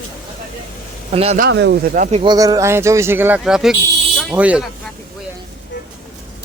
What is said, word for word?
અને આ ધામ એવું છે ટ્રાફિક વગર અહીંયા ચોવીસ કલાક ટ્રાફિક હોય જ.